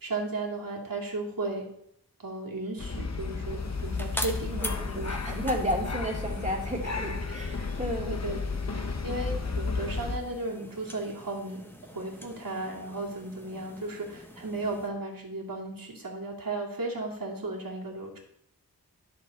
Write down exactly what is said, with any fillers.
商家的话，他是会呃允许，就是说你在退订的时候，要良心的商家才可以。对对对，因为有的商家他就是你注册以后，你回复他，然后怎么怎么样，就是他没有办法直接帮你取消掉，他要非常繁琐的这样一个流程。